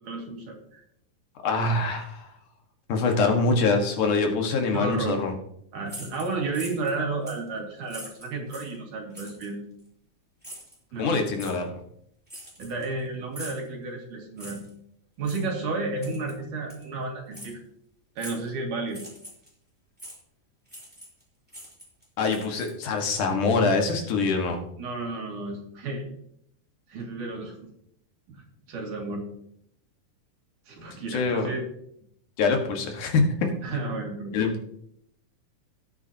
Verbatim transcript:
No las usa. Ah, me faltaron muchas. Bueno, yo puse animal en el Zorro. zorro. Ah, ah, bueno, yo di ignorar al- al- al- a la persona que entró y no sabe, entonces bien. No ¿Cómo le diste ignorar? Da- El nombre, dale clic derecho y le dice ignorar. Música Zoe es un artista, una banda argentina. Eh, no sé si es válido. Ah, yo puse Zarzamora, ese es tuyo, ¿no? No, no, no, no, no, es, es del otro. Charles Amor. Aquí, Sí, sí. ya lo puse. Ah, bueno. Yo le-